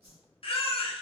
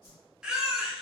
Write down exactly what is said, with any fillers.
(no speech)